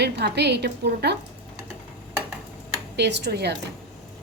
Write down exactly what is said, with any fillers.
এর ভাপে এটা পুরোটা পেস্ট হয়ে যাবে।